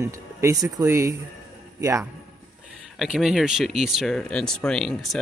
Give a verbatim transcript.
And basically, yeah, I came in here to shoot Easter and spring, so